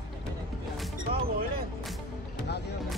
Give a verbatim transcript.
Bao gối lên.